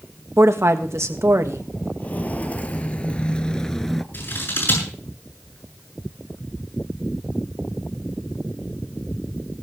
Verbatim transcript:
fortified with this authority.